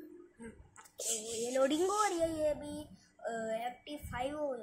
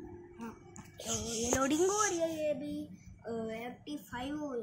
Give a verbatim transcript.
तो ये लोडिंग हो रही है, ये भी एफ टी फाइव हो